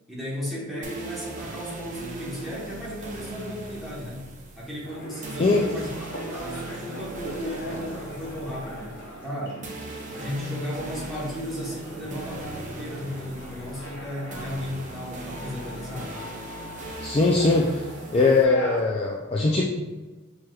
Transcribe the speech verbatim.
E daí você pega e começa a atacar os povos inimigos, que é, que é mais ou menos a história da humanidade, né? Aquele quando você se cara, a gente jogava umas partidas assim, levava a tarde inteira, jogava até realmente tal, uma coisa interessante. Sim, sim. É, a gente